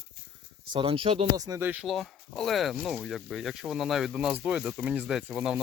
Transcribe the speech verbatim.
саранча до нас не дійшла. Але, ну, якби, якщо вона навіть до нас дойде, то мені здається, вона в